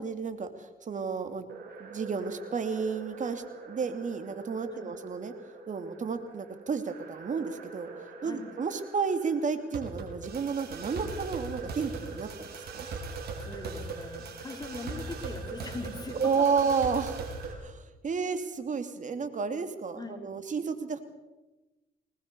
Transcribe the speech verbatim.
じでなんか、その、ま、事業の失敗に関してに、なんか伴ってのそのね、要はもうとまなんか閉じたかとは思うんですけど、なんかはい。その失敗全体っていうのがなんか自分のなんか何らかのなんか転機になったんですか？うーん、会社を辞める決意がついたんですよ。おお。ええ、すごいっすね。え、なんかあれですか？はい。あの、新卒で